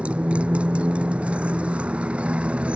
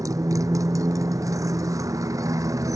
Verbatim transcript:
(no speech)